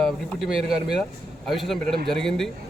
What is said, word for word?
Deputy mayor గారి మీద అవిశ్వాసం పెట్టడం జరిగింది.